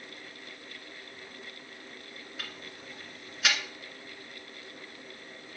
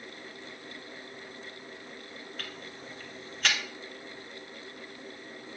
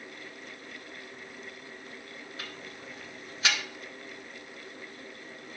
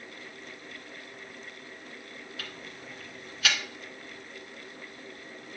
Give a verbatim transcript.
(no speech)